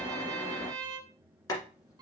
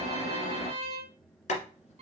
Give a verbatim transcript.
(no speech)